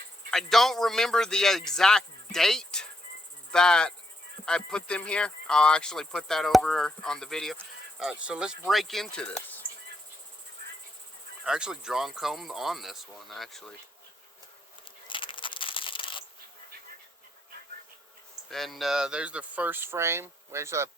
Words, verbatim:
I don't remember the exact date that I put them here. I'll actually put that over on the video. Uh, so let's break into this. I actually drawn comb on this one, actually. And uh, there's the first frame. We actually have